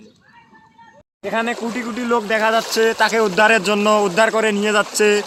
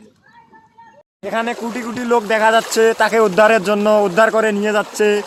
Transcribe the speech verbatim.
এখানে কোটি কোটি লোক দেখা যাচ্ছে, তাকে উদ্ধারের জন্য উদ্ধার করে নিয়ে যাচ্ছে।